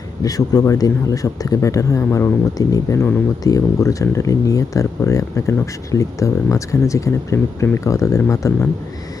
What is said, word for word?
এটা শুক্রবার দিন হলে সব থেকে বেটার হয়। আমার অনুমতি নেবেন, অনুমতি এবং গুরুচণ্ডালী নিয়ে তারপরে আপনাকে নকশাটা লিখতে হবে। মাঝখানে যেখানে প্রেমিক প্রেমিকা ও তাদের মাতার নাম